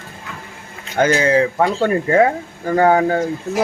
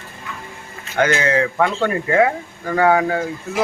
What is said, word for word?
అది పనుకొని ఉంటే